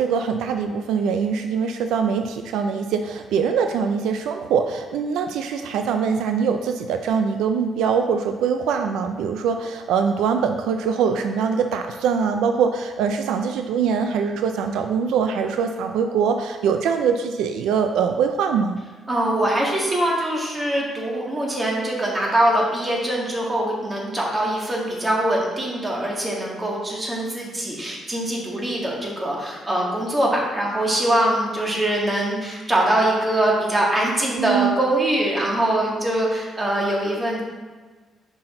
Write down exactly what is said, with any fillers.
这个很大的一部分原因是因为社交媒体上的一些别人的这样的一些生活。嗯，那其实还想问一下，你有自己的这样的一个目标或者说规划吗？比如说，呃，你读完本科之后有什么样的一个打算啊？包括，呃，是想继续读研，还是说想找工作，还是说想回国？有这样的一个具体的一个呃规划吗？呃，我还是希望就是读目前这个拿到了毕业证之后，能找到一份比较稳定的，而且能够支撑自己经济独立的这个呃工作吧。然后希望就是能找到一个比较安静的公寓，然后就呃有一份